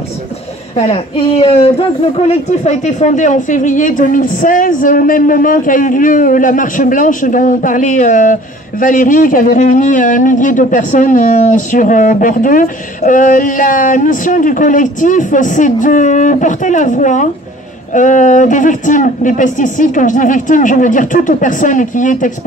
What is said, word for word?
Voilà. Et euh, donc le collectif a été fondé en février deux mille seize, au même moment qu'a eu lieu la marche blanche dont parlait euh, Valérie, qui avait réuni un millier de personnes euh, sur euh, Bordeaux. Euh, la mission du collectif, c'est de porter la voix euh, des victimes des pesticides. Quand je dis victimes, je veux dire toute personne qui est exposée